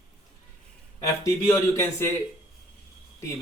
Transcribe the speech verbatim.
F T B, or you can say T B.